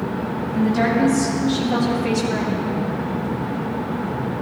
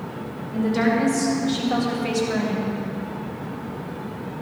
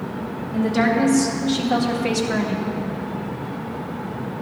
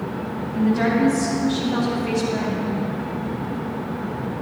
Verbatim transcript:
In the darkness, she felt her face burning.